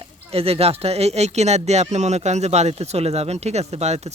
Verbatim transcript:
এই যে গাছটা এই এই কিনার দিয়ে আপনি মনে করেন যে বাড়িতে চলে যাবেন, ঠিক আছে? বাড়িতে